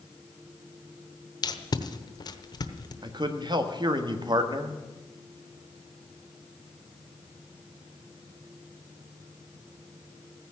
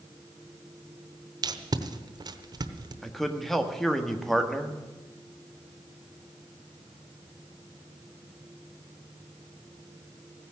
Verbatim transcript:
I couldn't help hearing you, partner.